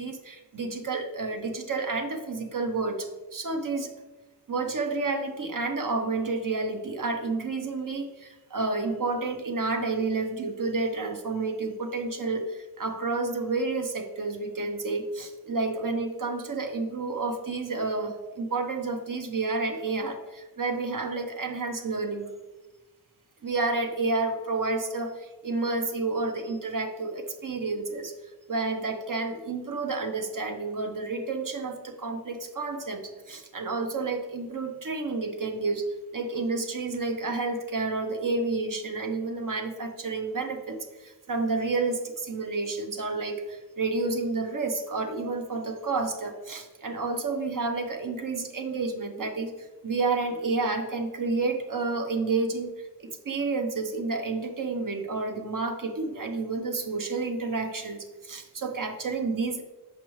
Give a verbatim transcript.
these digital uh, digital and the physical worlds. So this virtual reality and the augmented reality are increasingly uh, important in our daily life due to their transformative potential across the various sectors, we can say. Like when it comes to the improve of these uh, importance of these V R and A R, where we have like enhanced learning. V R and A R provides the immersive or the interactive experiences where that can improve the understanding or the retention of the complex concepts, and also like improve training it can give, like industries like a healthcare or the aviation and even the manufacturing benefits from the realistic simulations, or like reducing the risk or even for the cost. And also we have like an increased engagement, that is V R and A R can create uh, engaging experiences in the entertainment or the marketing and even the social interactions, so capturing these